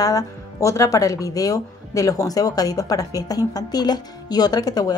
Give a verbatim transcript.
otra para el video de los once bocaditos para fiestas infantiles y otra que te voy a